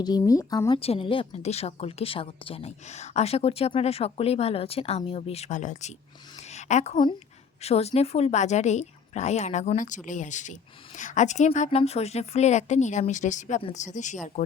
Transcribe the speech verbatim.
রিমি আমার চ্যানেলে আপনাদের সকলকে স্বাগত জানাই। আশা করছি আপনারা সকলেই ভালো আছেন, আমিও বেশ ভালো আছি। এখন সজনে ফুল বাজারে প্রায় আনাগোনা চলেই আসছে। আজকে আমি ভাবলাম সজনে ফুলের একটা নিরামিষ রেসিপি আপনাদের সাথে শেয়ার করি।